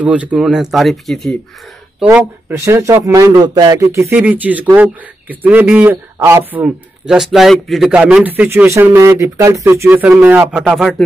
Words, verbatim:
उन्होंने तारीफ की थी। तो प्रेजेंस ऑफ माइंड होता है कि किसी भी चीज को कितने भी आप जस्ट लाइक प्रिडिकामेंट सिचुएशन में, डिफिकल्ट सिचुएशन में आप फटाफट